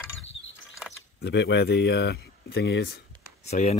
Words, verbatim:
the bit where the uh, thing is. So yeah,